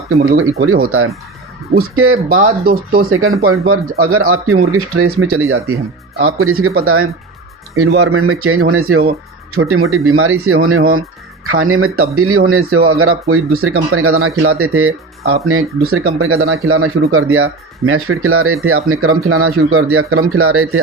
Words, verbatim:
आपके मुर्गों को इक्वली होता है। उसके बाद दोस्तों सेकंड पॉइंट पर, अगर आपकी मुर्गी स्ट्रेस में चली जाती है, आपको जैसे कि पता है इन्वायरमेंट में चेंज होने से हो, छोटी मोटी बीमारी से होने हो, खाने में तब्दीली होने से हो, अगर आप कोई दूसरे कंपनी का दाना खिलाते थे, आपने दूसरे कंपनी का दाना खिलाना शुरू कर दिया, मैश फीड खिला रहे थे, आपने क्रम खिलाना शुरू कर दिया, क्रम खिला रहे थे,